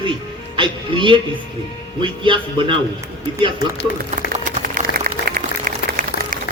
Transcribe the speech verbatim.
આઈ create history. હું ઇતિહાસ બનાવું છું, ઇતિહાસ લખતો નથી.